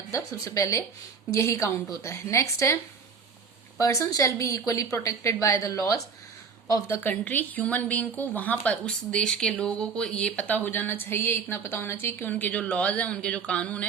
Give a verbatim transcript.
मतलब सबसे पहले यही काउंट होता है। नेक्स्ट है person shall be equally protected by the laws of the country. Human being को वहां पर उस देश के लोगों को ये पता हो जाना चाहिए, इतना पता होना चाहिए कि उनके जो लॉज हैं, उनके जो कानून है